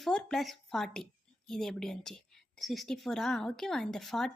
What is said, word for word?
four plus forty இது எப்படி வந்துச்சு சிக்ஸ்டி ஃபோரா ஓகேவா இந்த ஃபார்ட்டி